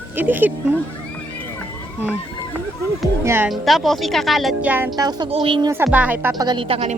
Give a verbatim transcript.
Idikit mo. Hmm. Yan. Tapos ikakalat yan. Tapos pag uwi nyo sa bahay, papagalitan ka ni